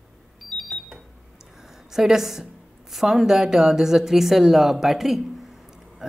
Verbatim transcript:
So it has found that uh, this is a three cell uh, battery.